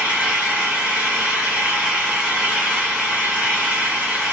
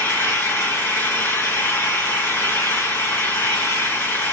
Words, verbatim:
(no speech)